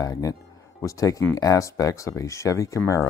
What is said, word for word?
magnet was taking aspects of a Chevy Camaro